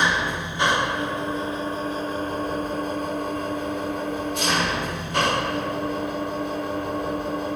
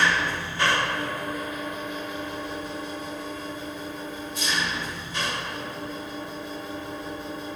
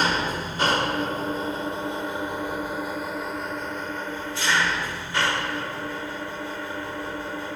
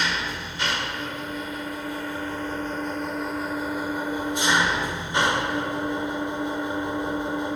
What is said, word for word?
(no speech)